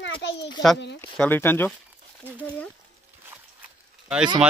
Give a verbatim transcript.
आता है ये क्या चल चल रिटर्न जो गाइस हमारे